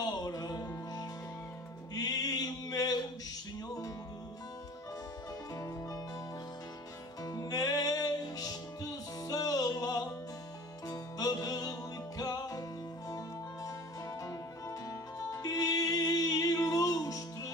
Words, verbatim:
E meus senhores, neste salão delicado